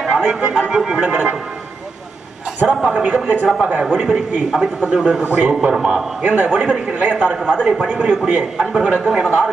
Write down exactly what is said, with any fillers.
அனைத்து அன்பு உள்ளங்களுக்கும் சிறப்பாக மிக மிக சிறப்பாக ஒளிபெருக்கி அமைத்து தந்து கொண்டிருக்கக்கூடிய இந்த ஒளிபெருக்கி நிலையத்தாருக்கும் அதிலே பணிபுரியக்கூடிய அன்பர்களுக்கும் எனது